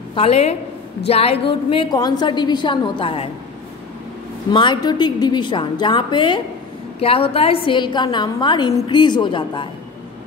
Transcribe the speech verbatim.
ताहले जायगोट में कौन सा डिवीजन होता है? माइटोटिक डिवीजन, जहाँ पे क्या होता है, सेल का नंबर इंक्रीज हो जाता है।